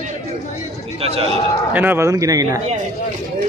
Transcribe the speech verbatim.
इनका चालीस है। वजन किना किना